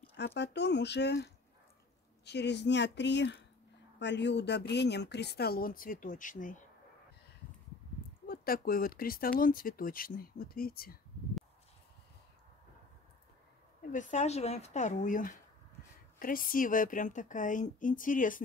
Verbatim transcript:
А потом уже через дня три полью удобрением кристаллон цветочный. Вот такой вот кристаллон цветочный. Вот видите. И высаживаем вторую. Красивая, прям такая интересная.